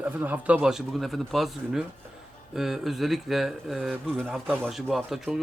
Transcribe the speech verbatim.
Efendim hafta başı, bugün efendim pazar günü. Ee, özellikle e, bugün hafta başı, bu hafta çok